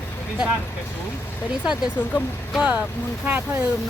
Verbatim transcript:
ตัวนี้สั้นแต่สูงตัวนี้สั้นแต่สูงก็ก็มูลค่าเท่าเดิม